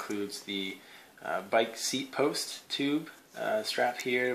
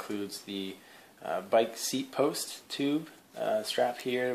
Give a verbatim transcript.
includes the uh, bike seat post tube uh, strap here